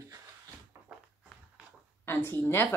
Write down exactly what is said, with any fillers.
And he never